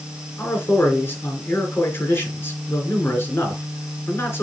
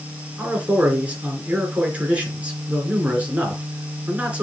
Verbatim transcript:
Our authorities on Iroquois traditions, though numerous enough, are not so